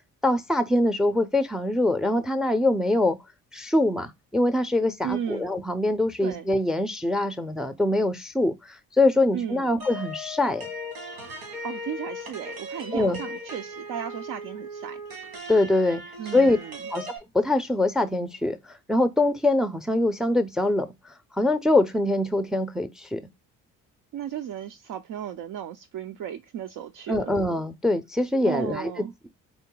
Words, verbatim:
到夏天的时候会非常热，然后它那儿又没有树嘛，因为它是一个峡谷，然嗯，后旁边都是一对。些岩石啊什么的，都没有树，所以说你去那嗯。儿会很晒。哦，听起来是哎，我看影片好嗯。像确实大家说夏天很晒。对对对，所以嗯。好像不太适合夏天去，然后冬天呢，好像又相对比较冷，好像只有春天、秋天可以去。那就只能小朋友的那种 spring break 那时候去了。嗯嗯，对，其实也来得哦。及。